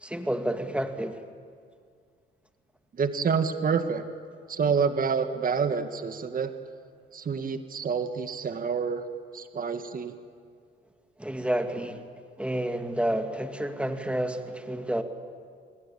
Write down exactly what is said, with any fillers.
Simple but effective. That sounds perfect. It's all about balance, isn't it? Sweet, salty, sour, spicy. Exactly. And the texture contrast between the